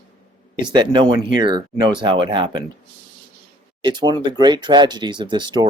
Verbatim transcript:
It's that no one here knows how it happened. It's one of the great tragedies of this story.